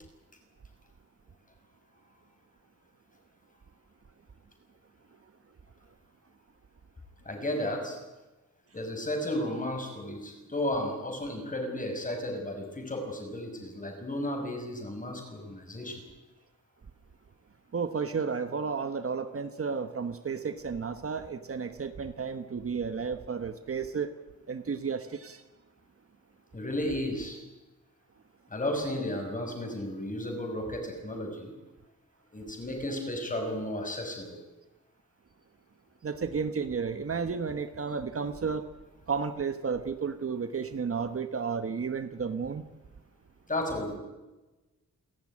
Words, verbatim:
I get that. There's a certain romance to it, though I'm also incredibly excited about the future possibilities like lunar bases and Mars colonization. Oh, for sure. I follow all the developments uh, from SpaceX and NASA. It's an excitement time to be alive for uh, space enthusiasts. It really is. I love seeing the advancements in reusable rocket technology. It's making space travel more accessible. That's a game changer. Imagine when it come, becomes a commonplace for people to vacation in orbit or even to the moon. That's all.